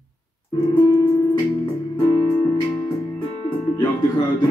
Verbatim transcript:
Я вдыхаю